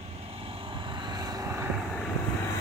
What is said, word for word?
(no speech)